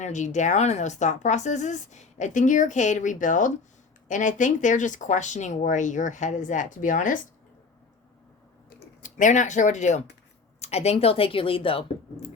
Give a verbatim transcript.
energy down and those thought processes, I think you're okay to rebuild. And I think they're just questioning where your head is at, to be honest. They're not sure what to do. I think they'll take your lead, though.